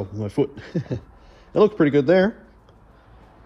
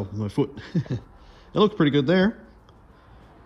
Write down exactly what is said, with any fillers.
my foot. It looks pretty good there.